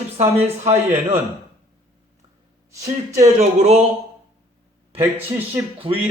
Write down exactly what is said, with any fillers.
십삼 일 사이에는 실제적으로 백칠십구 일